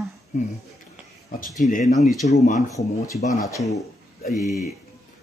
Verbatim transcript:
Hmm. Achu thile nang ni churu man khomo chibana chu ai